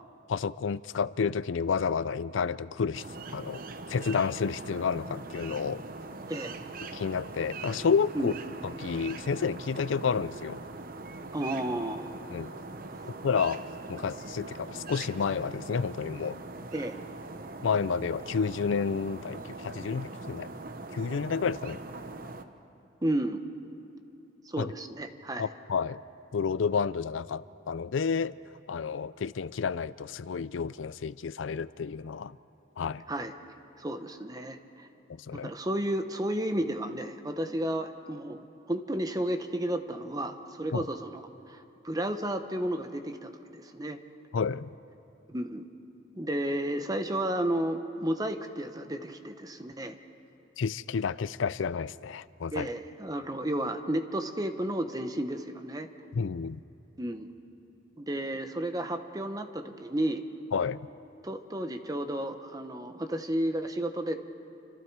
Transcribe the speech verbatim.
パソコン使ってる時にわざわざインターネット来る必あの切断する必要があるのかっていうのを気になって、あ小学校の時先生に聞いた記憶あるんですよ。ああ、うん、僕ら昔っていうか少し前はですね、本当にもう、ええ、前まではきゅうじゅうねんだい、はちじゅうねんだい、きゅうじゅうねんだいくらいですかね。うん、そうですね。はい。はい。ブロードバンドじゃなかったので、あの定期的に切らないとすごい料金を請求されるっていうのは、はい。はい、そうですね。だからそういうそういう意味ではね、私がもう本当に衝撃的だったのは、それこそそのブラウザーっていうものが出てきた時ですね。はい。うん、で最初はあのモザイクってやつが出てきてですね。知識だけしか知らないですね。モザイク。えー、あの要はネットスケープの前身ですよね。うん。うん、でそれが発表になった時に、はい、と当時ちょうどあの私が仕事で